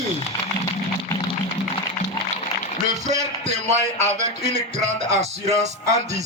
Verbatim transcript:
Le frère témoigne avec une grande assurance en disant